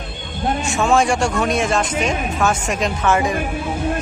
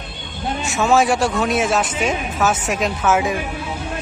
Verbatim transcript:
সময় যত ঘনিয়ে যাচ্ছে ফার্স্ট সেকেন্ড থার্ডের